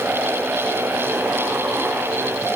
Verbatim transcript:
(no speech)